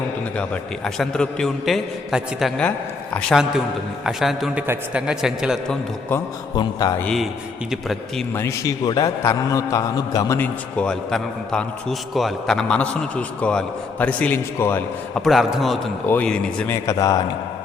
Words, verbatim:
ఉంటుంది కాబట్టి అసంతృప్తి ఉంటే ఖచ్చితంగా అశాంతి ఉంటుంది, అశాంతి ఉంటే ఖచ్చితంగా చంచలత్వం, దుఃఖం ఉంటాయి. ఇది ప్రతి మనిషి కూడా తనను తాను గమనించుకోవాలి, తనను తాను చూసుకోవాలి, తన మనసును చూసుకోవాలి, పరిశీలించుకోవాలి. అప్పుడు అర్థమవుతుంది, ఓ ఇది నిజమే కదా అని.